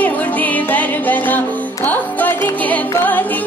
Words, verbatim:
उड़े बरबना अखबद के बाद